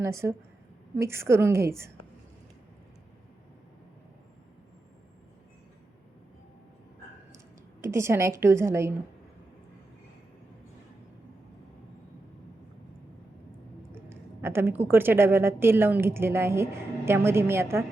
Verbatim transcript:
असं मिक्स करून घ्यायचं. किती छान ॲक्टिव्ह झाला इनो. आता मी कुकरच्या डब्याला तेल लावून घेतलेलं आहे. त्यामध्ये मी आता